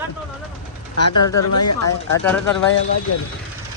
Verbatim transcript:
અઠાર અઠાર માં અઠાર અઠાર માં વાગ્યા